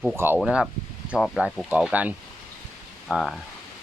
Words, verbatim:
ภูเขานะครับชอบลายภูเขากันอ่า